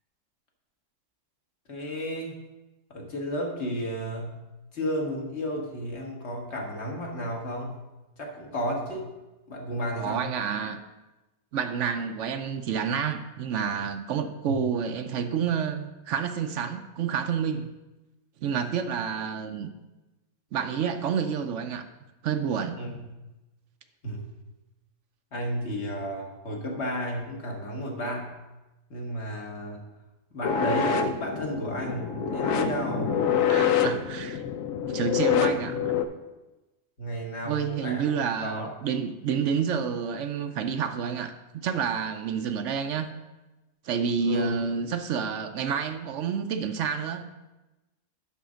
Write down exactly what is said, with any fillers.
Thế ở trên lớp thì ờ, chưa muốn yêu thì em có cảm nắng bạn nào không? Chắc cũng có chứ. Bạn cùng bàn thì Có anh sao? ạ. Bạn nàng của em chỉ là nam nhưng mà có một cô em thấy cũng ờ, khá là xinh xắn, cũng khá thông minh, nhưng mà tiếc là bạn ấy lại có người yêu rồi anh ạ, hơi buồn. Ừ. Ừ. Anh thì ờ, hồi cấp ba anh cũng cảm nắng một bạn, nhưng mà bạn đấy lại thích bạn thân của anh. Thế lấy nhau Chớ trêu anh ạ. ngày nào Ôi cũng hình như cãi là đó. đến đến đến giờ em phải đi học rồi anh ạ, chắc là mình dừng ở đây anh nhé, tại vì Ừ. ờ, sắp sửa ngày mai em có tiết kiểm tra nữa.